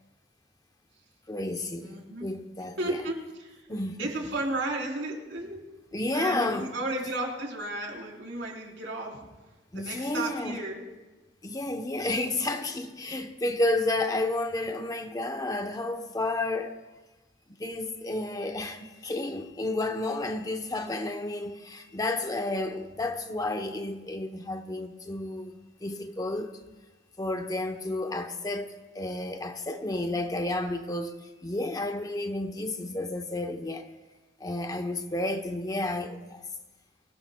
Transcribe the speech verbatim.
crazy with that. Yeah. It's a fun ride, isn't it? Like I want Yeah. to, I want to get off this ride. Like we might need to get off. The next stop Yeah. here. Yeah, yeah, exactly. Because uh, I wonder, oh my God, how far this uh, came, in what moment this happened. I mean, that's uh, that's why it, it has been too difficult for them to accept uh, accept me like I am, because yeah, I believe in Jesus, as I said. Yeah, uh, I respect, and yeah, I, yes.